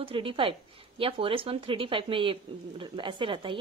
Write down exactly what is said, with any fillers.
Three D five या four S one three D five में ये ऐसे रहता है।